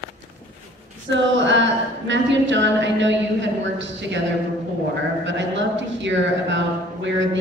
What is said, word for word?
So, uh, Matthew and John, I know you had worked together before, but I'd love to hear about where the